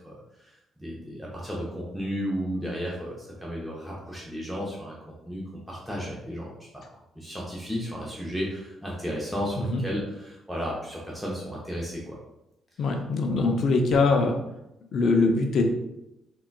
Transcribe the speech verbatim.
des des à partir de contenus où derrière, heu, ça permet de rapprocher des gens sur un contenu qu'on partage avec des gens. Je sais pas, un contenu scientifique sur un sujet intéressant sur Mmh mh. lequel, voilà, plusieurs personnes sont intéressées, quoi. Ouais, dans dans tous les cas, heu, le le but est